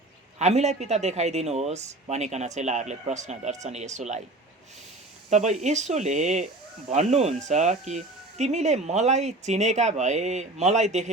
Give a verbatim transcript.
हामीलाई पिता देखाइदिनुहोस् भनिकन चेलाहरूले प्रश्न गर्छन् येशूलाई। तब येशूले भन्नुहुन्छ कि तिमीले मलाई चिनेका भए मलाई देखे